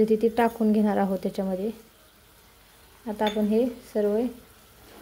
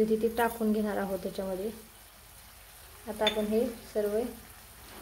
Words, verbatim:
ती टाकून घेणार आहोत त्याच्यामध्ये. आता आपण हे सर्व